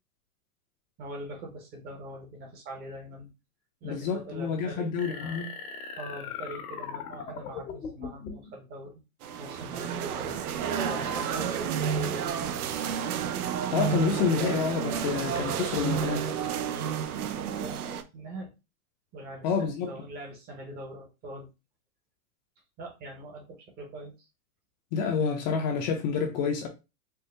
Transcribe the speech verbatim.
هو اللي بياخد بس الدوري، هو اللي بينافس عليه دايما. لكن بالظبط، هو جه خد دوري معاهم. اه فريق كده مجموعة كده مع عجز مع خد دوري. اه كان وصل النهائي اه بس كان خسر النهائي. النهائي ولعب اه السنة بالظبط. لعب السنة دي دوري أبطال. لا يعني هو أدى بشكل كويس. لا هو بصراحة أنا شايف مدرب كويس